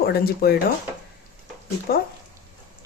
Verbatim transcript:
உடைஞ்சி போயிடும். இப்போ